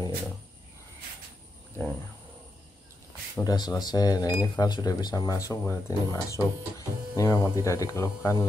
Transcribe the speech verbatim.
gitu. Oke. Sudah selesai. Nah ini file sudah bisa masuk, berarti ini masuk. Ini memang tidak dikeluhkan